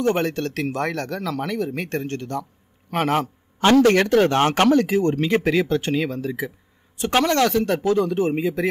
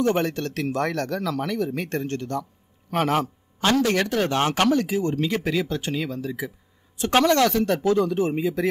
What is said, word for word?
சமூக வலைதளத்தின் வாயிலாக நம் அனைவருமே தெரிஞ்சதுதான். ஆனா அந்த இடத்துலதான் கமலுக்கு ஒரு மிகப்பெரிய பிரச்சனையே வந்திருக்கு. சோ கமலஹாசன் தற்போது வந்துட்டு ஒரு மிகப்பெரிய